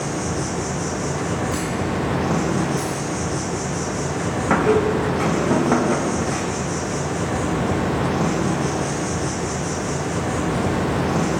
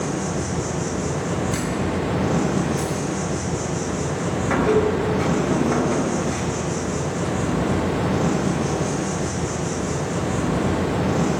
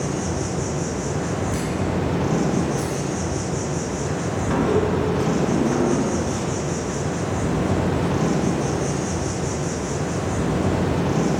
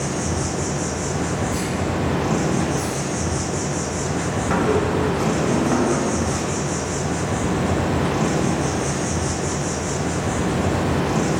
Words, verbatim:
(no speech)